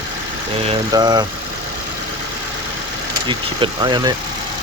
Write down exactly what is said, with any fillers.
and uh, you keep an eye on it.